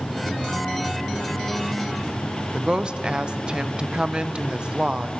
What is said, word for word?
The ghost asked him to come into his lodge.